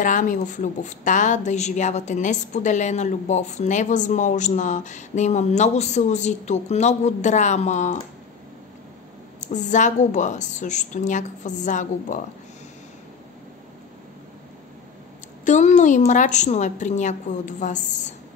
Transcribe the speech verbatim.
драми в любовта, да изживявате несподелена любов, невъзможна, да има много сълзи тук, много драма, загуба също, някаква загуба. Тъмно и мрачно е при някой от вас.